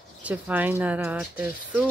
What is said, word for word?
to find that out. They're so